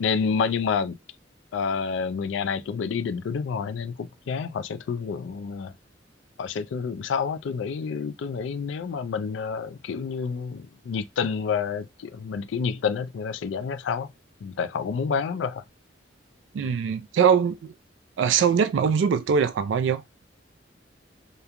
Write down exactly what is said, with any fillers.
nên mà nhưng mà uh, người nhà này chuẩn bị đi định cư nước ngoài nên cũng giá họ sẽ thương lượng uh, họ sẽ thương lượng sau á. Tôi nghĩ tôi nghĩ nếu mà mình uh, kiểu như nhiệt tình và mình kiểu nhiệt tình á thì người ta sẽ giảm giá sau á. Ừ, tại họ cũng muốn bán lắm rồi. Ừm, theo ông, ờ, sâu nhất mà ông giúp được tôi là khoảng bao nhiêu?